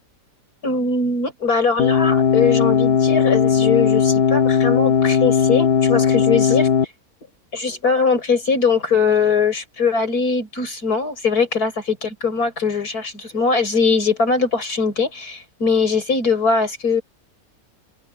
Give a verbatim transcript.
Hum, bah alors là, euh, j'ai envie de dire, euh, je, je suis pas vraiment pressée, tu vois ce que je veux dire? Je suis pas vraiment pressée, donc euh, je peux aller doucement. C'est vrai que là, ça fait quelques mois que je cherche doucement. J'ai, j'ai pas mal d'opportunités, mais j'essaye de voir est-ce que